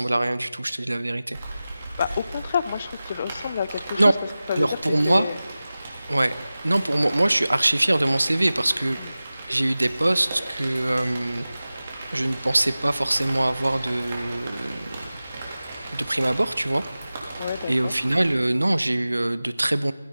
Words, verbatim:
ressemble à rien du tout, je te dis la vérité. Bah au contraire, moi je trouve qu'il ressemble à quelque chose non, parce que ça veut non, dire que c'est... Ouais, non pour moi, moi je suis archi fier de mon C V parce que j'ai eu des postes que euh, je ne pensais pas forcément avoir de, de prime abord, tu vois. Ouais, d'accord. Et au final, euh, non, j'ai eu euh, de très bons